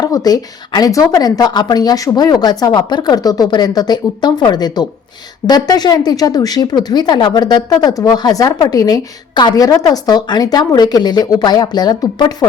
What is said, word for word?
होते आणि जोपर्यंत आपण या शुभयोगाचा वापर करतो तोपर्यंत ते उत्तम फळ देतो। दत्त जयंतीच्या दिवशी पृथ्वी तलावर दत्त तत्व हजार पटीने कार्यरत असतं आणि त्यामुळे केलेले उपाय आपल्याला दुप्पट फळ